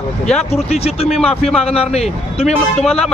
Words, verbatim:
या कृतीची तुम्ही माफी मागणार नाही. तुम्ही तुम्हाला